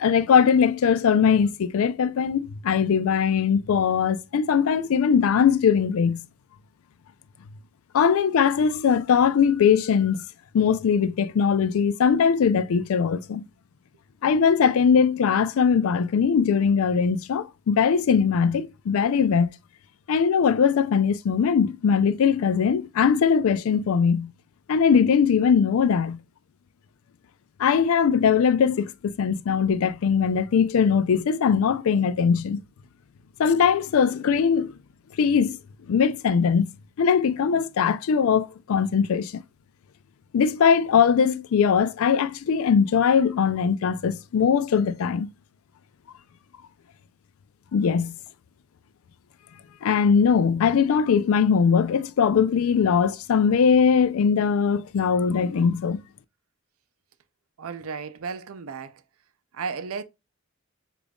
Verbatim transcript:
Recorded lectures are my secret weapon. I rewind, pause, and sometimes even dance during breaks. Online classes uh, taught me patience, mostly with technology, sometimes with the teacher also. I once attended class from a balcony during a rainstorm, very cinematic, very wet. And you know what was the funniest moment? My little cousin answered a question for me, and I didn't even know that. I have developed a sixth sense now, detecting when the teacher notices I'm not paying attention. Sometimes a screen freeze mid sentence, and I become a statue of concentration. Despite all this chaos, I actually enjoy online classes most of the time. Yes. And no, I did not eat my homework. It's probably lost somewhere in the cloud, I think so. All right, welcome back. I let